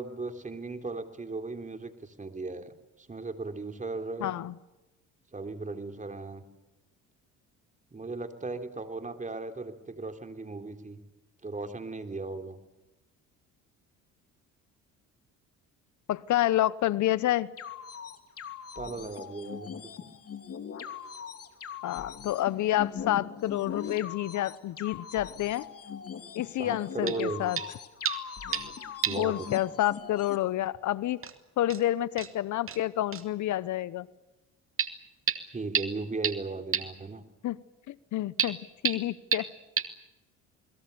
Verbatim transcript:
अब सिंगिंग तो अलग चीज़ हो गई, म्यूजिक किसने दिया है इसमें से प्रोड्यूसर, हाँ। सभी प्रोड्यूसर हैं। मुझे लगता है कि कहो ना प्यार है तो ऋतिक रोशन की मूवी थी, तो रोशन नहीं दिया होगा। पक्का लॉक कर दिया जाए? ताला लगा दिया। हाँ, तो अभी आप सात करोड़ रुपए जीत जा जीत जाते हैं इसी आंसर के साथ। और क्या, सात करोड़ हो गया। अभी थोड़ी देर में चेक करना, आपके अकाउंट में भी आ जाएगा। ठीक है, यूपीआई करवा देना आप, है ना? ठीक है।